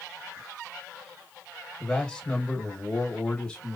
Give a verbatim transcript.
Vast number of war orders from